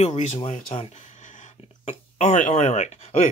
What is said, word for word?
reason why it's on. Alright, alright, alright. Okay.